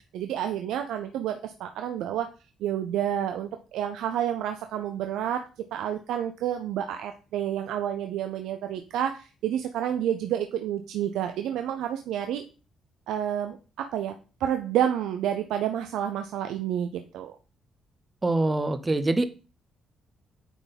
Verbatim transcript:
Nah, jadi akhirnya kami tuh buat kesepakatan bahwa ya udah untuk yang hal-hal yang merasa kamu berat kita alihkan ke Mbak A R T yang awalnya dia menyetrika, jadi sekarang dia juga ikut nyuci, Kak. Jadi memang harus nyari, eee, apa ya, peredam daripada masalah-masalah ini gitu. Oh, oke. Jadi